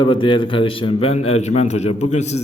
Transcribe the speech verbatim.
Merhaba değerli kardeşlerim, ben Ercüment Hoca. Bugün siz